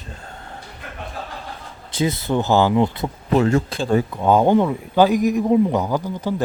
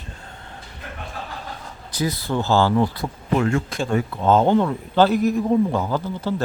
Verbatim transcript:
지수, 한우, 툭불, 육회도 있고. 아, 오늘 나 이, 이 골목 안 갔던 것 같은데.